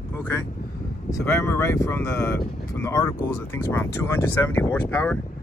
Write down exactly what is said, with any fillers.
Okay, so if I remember right from the from the articles, I think it's around two hundred seventy horsepower.